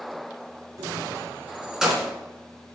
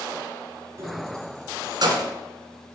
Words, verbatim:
(no speech)